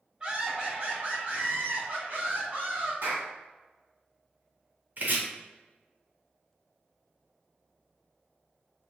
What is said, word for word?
(no speech)